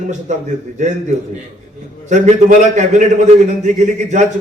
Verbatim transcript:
जन्मशताब्दी होती, जयंती होती. साहेब, मी तुम्हाला कॅबिनेटमध्ये विनंती केली की ज्या